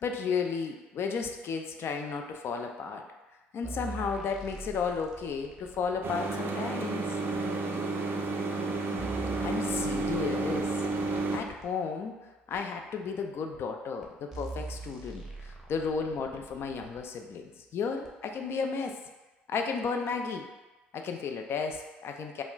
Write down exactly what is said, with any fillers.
But really, we're just kids trying not to fall apart. And somehow that makes it all okay to fall apart sometimes. I'm serious. At home, I had to be the good daughter, the perfect student, the role model for my younger siblings. Here, I can be a mess. I can burn Maggie. I can fail a test. I can